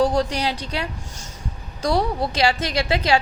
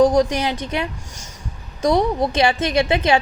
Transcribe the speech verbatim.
लोग होते हैं, ठीक है। तो वो क्या थे, कहता है क्या